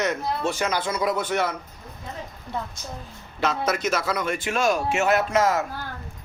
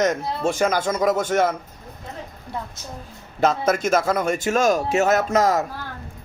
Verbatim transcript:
বসেন, আসন করে বসে যান। ডাক্তার কি দেখানো হয়েছিল? কে হয় আপনার?